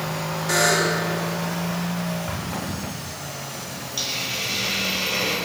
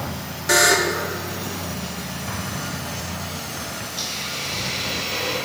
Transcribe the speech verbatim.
(no speech)